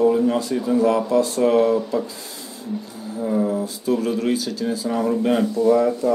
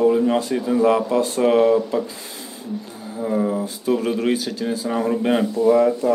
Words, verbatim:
Ovlivňoval si ten zápas, pak vstup do druhé třetiny se nám hrubě nepovedl.